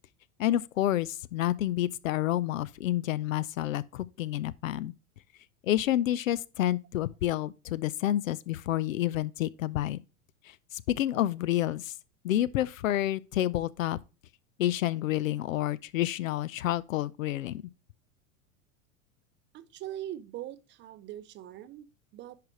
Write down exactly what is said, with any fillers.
And of course, nothing beats the aroma of Indian masala cooking in a pan. Asian dishes tend to appeal to the senses before you even take a bite. Speaking of grills, do you prefer tabletop Asian grilling or traditional charcoal grilling? Actually, both have their charm, but